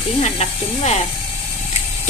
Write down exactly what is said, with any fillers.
tiến hành đập chúng vào.